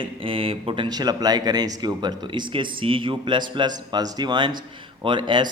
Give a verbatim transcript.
potential apply करें इसके ऊपर, तो इसके सी you plus plus positive ions और एस